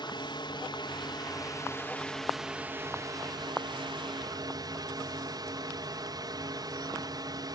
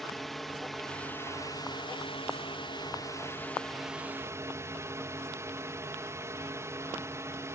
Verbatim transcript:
(no speech)